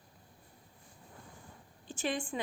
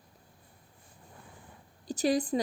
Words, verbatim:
İçerisine